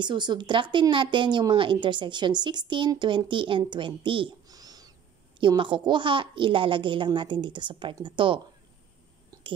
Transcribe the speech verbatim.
Isusubtractin natin yung mga intersection sixteen, twenty, and twenty. Yung makukuha, ilalagay lang natin dito sa part na to.